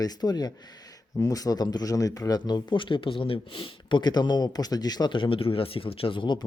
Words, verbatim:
історія. Мусила там дружина відправляти нову пошту, я позвонив. Поки там нова пошта дійшла, то вже ми другий раз їхали час з Голоби.